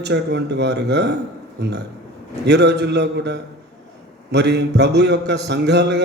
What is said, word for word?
వచ్చేటువంటి వారుగా ఉన్నారు. ఈ రోజుల్లో కూడా మరి ప్రభు యొక్క సంఘాలుగా